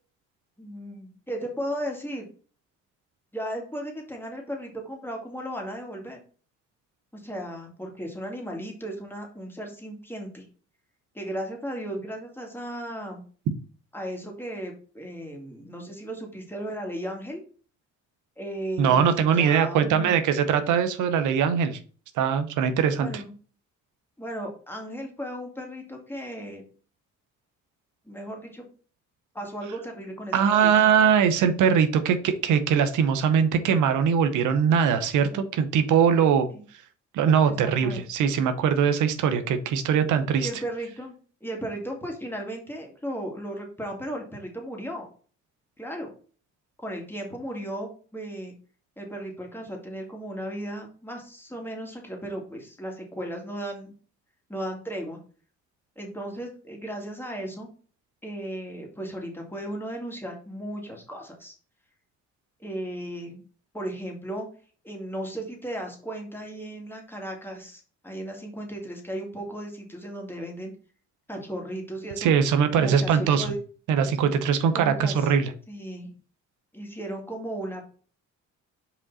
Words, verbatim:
Mm, ¿Qué te puedo decir? Ya después de que tengan el perrito comprado, ¿cómo lo van a devolver? O sea, porque es un animalito, es una, un ser sintiente, que gracias a Dios, gracias a esa, a eso que, eh, no sé si lo supiste, lo de la ley Ángel, No, no eh, tengo ni idea. ya, Cuéntame de qué se trata eso de la ley Ángel. Está, suena interesante. bueno, bueno, Ángel fue un perrito que, mejor dicho, pasó algo terrible con ese perrito. Ah, es el perrito que, que, que, que lastimosamente quemaron y volvieron nada, ¿cierto? Que un tipo lo... Sí, lo- No, terrible. exactamente. Sí, sí me acuerdo de esa historia. Qué, qué historia tan Y el triste. perrito, y el perrito, pues finalmente lo, lo recuperaron, pero el perrito murió, claro. Con el tiempo murió, eh, el perrito alcanzó a tener como una vida más o menos tranquila, pero pues las secuelas no dan, no dan tregua. Entonces, eh, gracias a eso, eh, pues ahorita puede uno denunciar muchas cosas. Eh, por ejemplo, eh, no sé si te das cuenta ahí en la Caracas, ahí en la cincuenta y tres, que hay un poco de sitios en donde venden cachorritos y Sí, eso, eso me parece como que hace espantoso. pues, En la cincuenta y tres con como que Caracas, hace- horrible. sí, hicieron como una